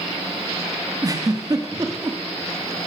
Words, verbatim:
(no speech)